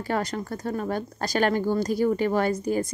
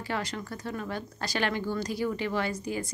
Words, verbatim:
কে অসংখ্য ধন্যবাদ। আসলে আমি ঘুম থেকে উঠে ভয়েস দিয়েছি।